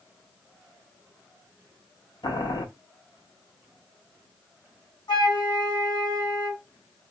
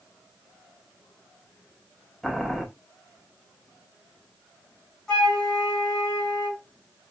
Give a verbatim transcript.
(no speech)